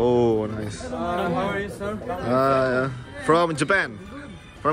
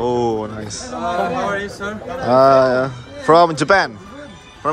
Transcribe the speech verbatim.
Oh, nice. How are you, sir? Uh, from Japan.